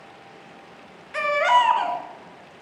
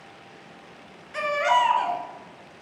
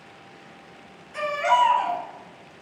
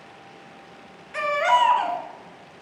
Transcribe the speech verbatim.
(no speech)